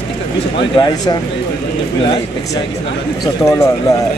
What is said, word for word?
Raisa, Peksega. So todo lo, la,